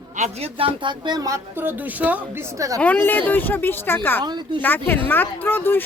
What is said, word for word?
আজকের দাম থাকবে মাত্র দুইশো বিশ টাকা, অনলি দুইশো বিশ টাকা। দেখেন মাত্র দুইশো